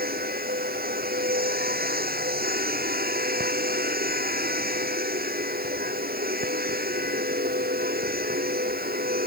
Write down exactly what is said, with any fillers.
(no speech)